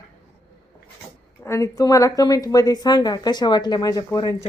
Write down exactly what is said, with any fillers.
आणि तुम्हाला कमेंटमध्ये सांगा कशा वाटल्या माझ्या पोरांच्या